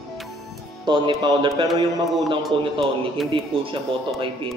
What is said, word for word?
Tony Fowler, pero yung magulang po ni Tony, hindi po siya boto kay Pinoy.